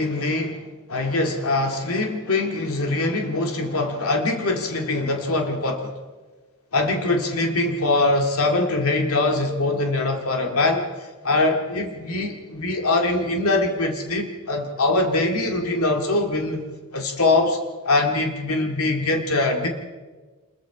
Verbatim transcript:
late. Uh, yes, uh, sleeping is really most important. Adequate sleeping, that's what important. Adequate sleeping for seven to eight hours is more than enough for a man. And if we, we are in inadequate sleep, uh, our daily routine also will uh, stops and it will be get uh,